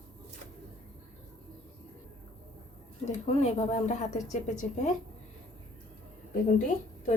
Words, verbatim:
দেখুন এইভাবে আমরা হাতের চেপে চেপে বেগুনটি